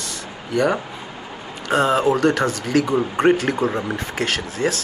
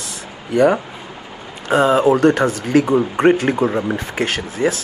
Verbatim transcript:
yeah, uh, although it has legal, great legal ramifications, yes.